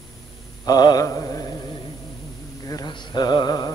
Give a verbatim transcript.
Ay, gracias.